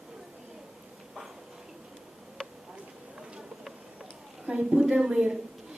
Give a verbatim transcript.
Хай буде мир,